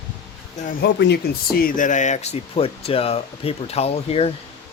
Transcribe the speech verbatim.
And I'm hoping you can see that I actually put uh, a paper towel here